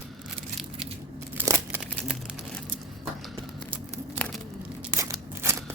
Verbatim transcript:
(no speech)